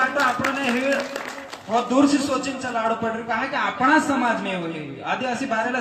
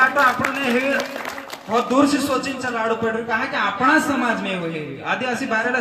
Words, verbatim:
दूर से सोचिन चलाड़ पड़ रही कहा कि अपना समाज में हुई आदिवासी बारे